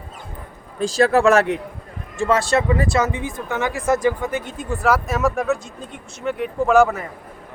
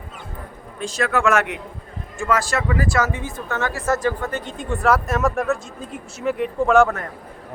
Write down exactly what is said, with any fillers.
Asia का बड़ा gate, जो बादशाह अकबर ने चांदबीबी सुल्ताना के साथ जंग फतेह की थी, गुजरात अहमदनगर जीतने की खुशी में गेट को बड़ा बनाया।